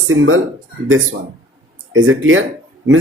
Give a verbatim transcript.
symbol, this one. Is it clear?